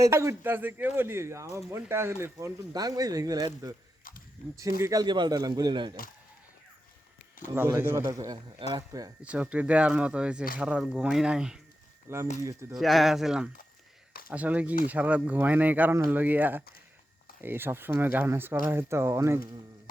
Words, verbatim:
কে বলি আমার মনটা আসলে ফোন টোন দাঙ্গাই ভেঙে গেল এত সিনকে কালকে পাল্টালাম বলে না এটা চোখটি দেওয়ার মতো হয়েছে সারা রাত ঘুমাই নাই আমি কি করতে আসলাম আসলে কি সারা রাত ঘুমাই নাই কারণ হলো গিয়া এই সবসময় গার্মেন্টস করা হয়তো অনেক